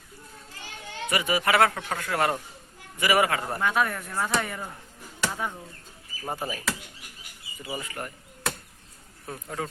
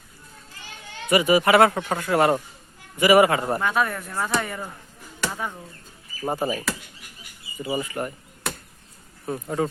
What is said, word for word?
জোরে জোরে ফাটাফাট ফটাফট করে মারো, জোরে মারো ফাটাফাট। মাথা দিয়েছে, মাথা ইয়ারো মাথা মাথা নাই, ছোট মানুষ লয়। হুম ওটা